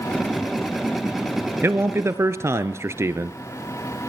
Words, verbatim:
It won't be the first time, Mister Stephen.